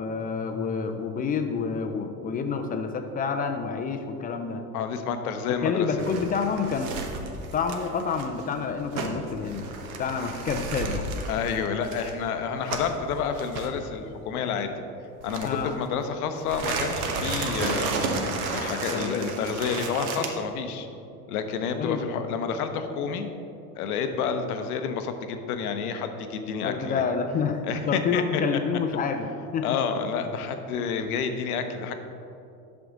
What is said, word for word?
و- وبيض و- و- وجبنه مثلثات فعلا وعيش والكلام ده. اه دي اسمها التغذية كان المدرسية. البسكوت بتاعهم كان طعمه اطعم من بتاعنا لانه كان نفس الهند بتاعنا كان ساده. ايوه لا احنا انا حضرت ده بقى في المدارس الحكومية العادي. انا لما كنت في اه مدرسة خاصة ما كانش فيه آه، حاجة التغذية دي طبعا خاصة ما فيش، لكن هي بتبقى في الح... لما دخلت حكومي لقيت بقى التغذية دي انبسطت جدا. يعني ايه حد يجي يديني قلت اكل؟ لا ده احنا ضاربينه مكلفينه مش حاجه. اه لا ده حد جاي يديني اكل، ده حاجة